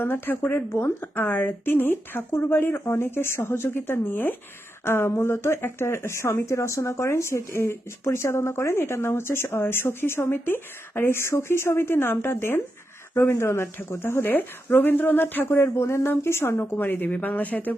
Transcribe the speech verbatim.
জগন্নাথ ঠাকুরের বোন, আর তিনি ঠাকুরবাড়ির অনেকের সহযোগিতা নিয়ে মূলত একটা সমিতি রচনা করেন, সে পরিচালনা করেন। এটার নাম হচ্ছে সখী সমিতি, আর এই সখী সমিতি নামটা দেন রবীন্দ্রনাথ ঠাকুর। তাহলে রবীন্দ্রনাথ ঠাকুরের বোনের নাম কি? স্বর্ণকুমারী দেবী। বাংলা সাহিত্যের